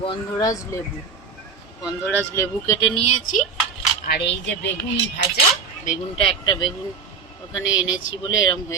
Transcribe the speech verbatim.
গন্ধরাজ লেবু গন্ধরাজ লেবু কেটে নিয়েছি। আর এই যে বেগুন ভাজা, বেগুনটা একটা বেগুন ওখানে এনেছি বলে এরকম হয়ে